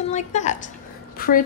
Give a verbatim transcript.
like that. Pretty